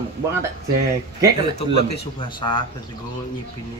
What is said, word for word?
Bang tak cekek kan itu pakai subasa dan juga nyipin